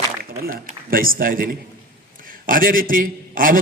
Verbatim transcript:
ಸ್ವಾಗತವನ್ನ ಬಯಸ್ತಾ ಇದ್ದೀನಿ. ಅದೇ ರೀತಿ ಆ